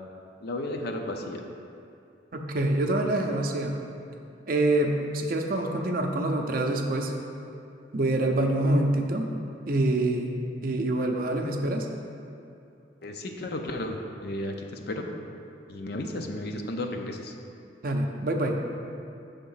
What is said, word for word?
La voy a dejar vacía. Ok, yo también la dejé vacía. Eh, si quieres podemos continuar con las otras después. Voy a ir al baño un momentito y, y, y vuelvo. Dale, ¿me esperas? Eh, sí, claro, claro. Eh, aquí te espero y me avisas, me avisas cuando regreses. Dale, bye bye.